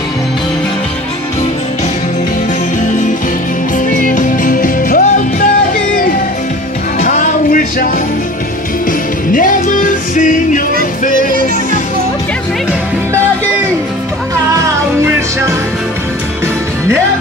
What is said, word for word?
Oh, Maggie, I wish I never seen your face. Maggie, I wish I never